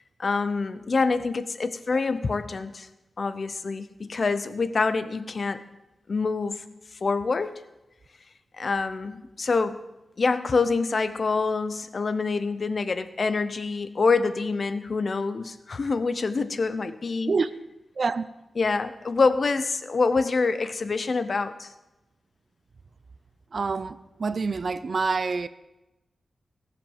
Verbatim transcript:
Um, yeah, and I think it's it's very important, obviously, because without it you can't move forward. Um, so yeah, closing cycles, eliminating the negative energy or the demon, who knows which of the two it might be. Yeah. Yeah. What was what was your exhibition about? Um, what do you mean? Like my